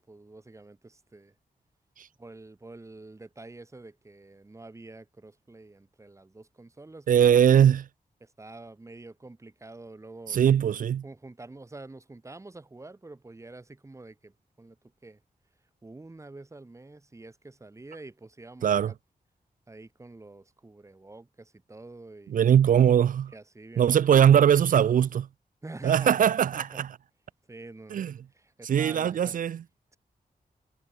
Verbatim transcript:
pues básicamente este por el, por el detalle ese de que no había crossplay entre las dos consolas. Eh... Estaba medio complicado luego. Sí, pues sí. Juntarnos, o sea, nos juntábamos a jugar, pero pues ya era así como de que, ponle tú que una vez al mes, y es que salía, y pues íbamos claro. ahí con los cubrebocas y todo. Y, bien incómodo. Y así, bien no incómodo. Se podían dar besos a gusto. Sí, no. Sí, la, ya sé.